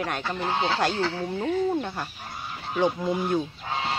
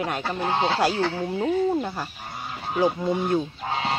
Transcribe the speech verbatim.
ไปไหนก็ไม่รู้สงสัยอยู่มุมนู้นนะคะหลบมุมอยู่